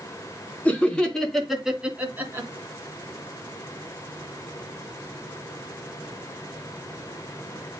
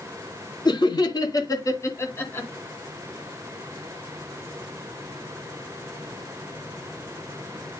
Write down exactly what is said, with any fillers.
(no speech)